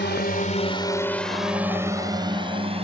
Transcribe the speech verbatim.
(no speech)